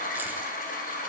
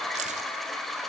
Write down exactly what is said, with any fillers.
(no speech)